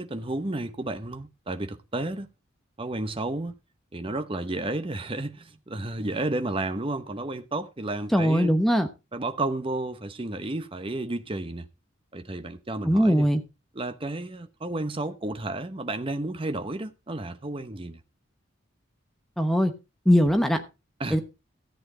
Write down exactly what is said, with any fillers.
cái tình huống này của bạn luôn. Tại vì thực tế đó, thói quen xấu á, thì nó rất là dễ để ờ, dễ để mà làm, đúng hông? Còn thói quen tốt thì làm Trời ơi, phải đúng à. phải bỏ công vô, phải suy nghĩ, phải duy trì nè. Vậy thì bạn cho mình Đúng hỏi đi, rồi. là cái thói quen xấu cụ thể mà bạn đang muốn thay đổi đó, nó là thói quen gì nè? Trời ơi, nhiều lắm bạn ạ. À.